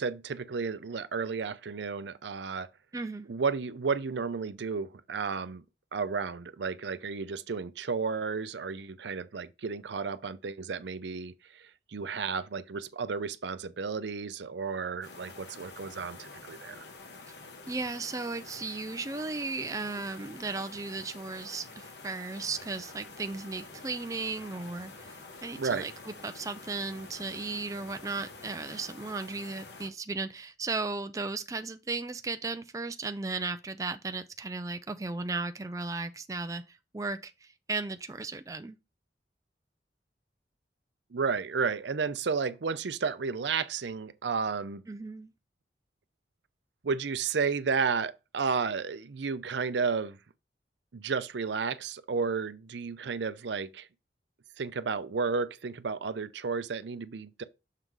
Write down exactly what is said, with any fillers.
said typically l early afternoon, uh, Mhm. what do you what do you normally do, um, around? Like like, are you just doing chores? Are you kind of, like, getting caught up on things that maybe you have, like, res other responsibilities, or, like, what's what goes on typically there? Yeah, so it's usually um, that I'll do the chores first because like things need cleaning or I need to Right. like whip up something to eat or whatnot. Uh, there's some laundry that needs to be done. So those kinds of things get done first. And then after that, then it's kind of like, okay, well, now I can relax now the work and the chores are done. Right, right, and then so, like, once you start relaxing, um, hmm would you say that, uh, you kind of just relax, or do you kind of, like, think about work, think about other chores that need to be done?